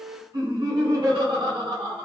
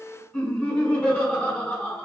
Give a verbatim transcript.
(no speech)